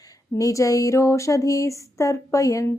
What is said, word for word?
निजैरोषधीस्तर्पयन्